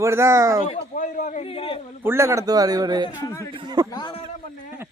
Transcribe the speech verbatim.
இவர் தான் புள்ள கடத்துவார் இவரு.